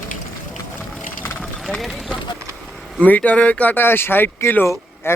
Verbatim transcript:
মিটারের কাটায় ষাট কিলো